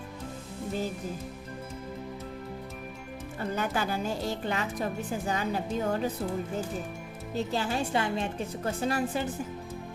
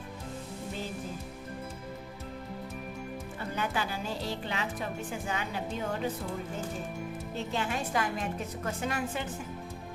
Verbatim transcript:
भेजे। अल्लाह ताला ने एक लाख चौबीस हज़ार नबी और रसूल भेजे। ये क्या है? इस्लामियात के क्वेश्चन आंसर्स हैं।